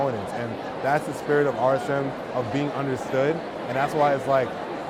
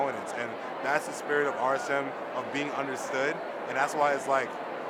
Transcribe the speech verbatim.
And that's the spirit of R S M, of being understood. And that's why it's like,